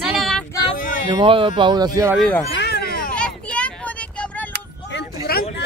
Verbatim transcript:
No le hagas caso. Ni modo, Paula, así es la vida.